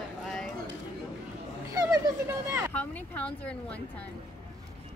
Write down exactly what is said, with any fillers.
Bye. How am I supposed to know that? How many pounds are in one ton?